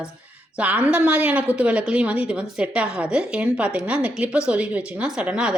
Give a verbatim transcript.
So அந்த மாதிரியான குத்து விளக்குலையும் வந்து இது வந்து செட் ஆகாது. ஏன்னு பார்த்தீங்கன்னா அந்த கிளிப்பை சொருகி வச்சிங்கன்னா சடனாக அதை